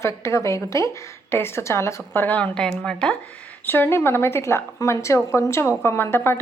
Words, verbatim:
పర్ఫెక్ట్గా వేగుతాయి, టేస్ట్ చాలా సూపర్గా ఉంటాయి అన్నమాట. చూడండి మనమైతే ఇట్లా మంచిగా కొంచెం ఒక మందపాటు